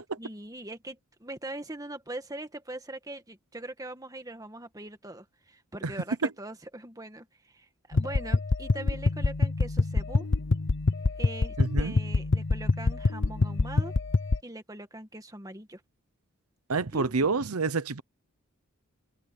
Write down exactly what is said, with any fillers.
Y es que me estaba diciendo, no puede ser este, puede ser aquel. Yo, yo creo que vamos a ir y los vamos a pedir todos. Porque de verdad que todos se ven buenos. Bueno, y también le colocan queso cebú, Ujú. este, le colocan jamón ahumado y le colocan queso amarillo. Ay, por Dios, esa chipa.